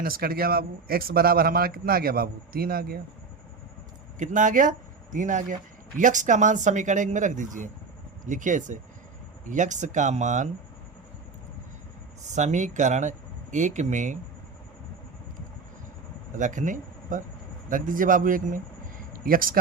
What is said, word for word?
Minus cut गया बाबू, x बराबर हमारा कितना आ गया बाबू, तीन आ गया, कितना आ गया, तीन आ गया। यक्स का मान समीकरण एक में रख दीजिए, लिखिए इसे, यक्स का मान समीकरण एक में रखने पर, रख दीजिए बाबू एक में, यक्स का